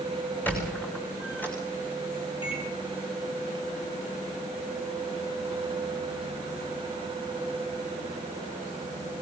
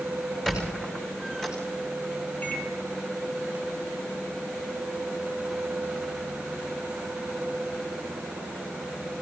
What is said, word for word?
(no speech)